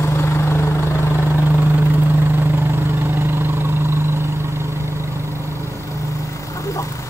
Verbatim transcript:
打不到。